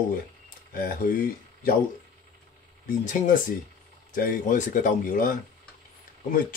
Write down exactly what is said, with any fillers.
嘅。誒，佢有年青嗰時就係我哋食嘅豆苗啦。咁佢